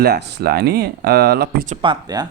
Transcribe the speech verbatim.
Lah ini uh, lebih cepat ya.